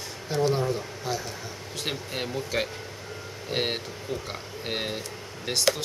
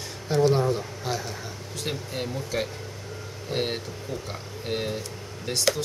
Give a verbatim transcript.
なるほどなるほど。はいはいはい。そして、えー、もう一回、えーと効果、えー、レスト